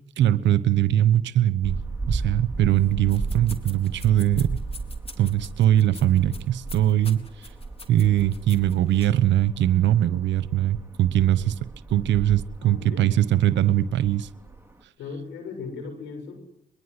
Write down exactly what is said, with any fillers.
Claro, pero dependería mucho de mí. O sea, pero en Game of Thrones depende mucho de dónde estoy, la familia que estoy, eh, quién me gobierna, quién no me gobierna, con quién nos está, con qué, con qué país se está enfrentando mi país. ¿Sabes qué? Recién que lo pienso.